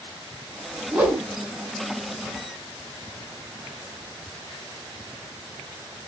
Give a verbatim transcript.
(no speech)